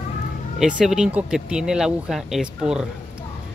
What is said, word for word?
Ese brinco que tiene la aguja es por